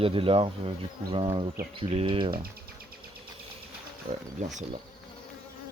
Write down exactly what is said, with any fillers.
Il y a des larves du couvain operculées. Euh, bien celle-là.